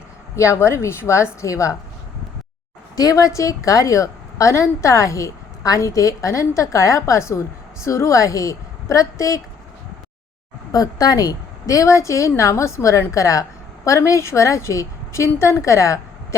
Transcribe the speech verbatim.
यावर विश्वास ठेवा. देवाचे कार्य अनंत आहे आणि ते अनंत काळापासून सुरू आहे. प्रत्येक भक्ताने देवाचे नामस्मरण करा, परमेश्वराचे चिंतन करा.